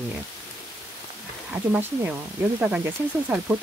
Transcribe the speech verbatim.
예. 아주 맛있네요. 여기다가 이제 생선살 보통